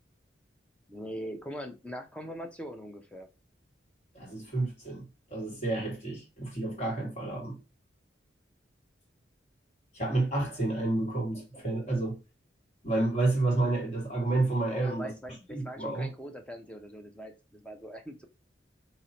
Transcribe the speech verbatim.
Nee, guck mal, nach Konfirmation ungefähr. Das ist fünfzehn. Das ist sehr heftig. Dürfte ich auf gar keinen Fall haben. Ich habe mit achtzehn einen bekommen. Also, weil, weißt du, was meine, das Argument von meinen Eltern ja, ist? Das war schon kein großer Fernseher oder so. Das war, jetzt, das war so ein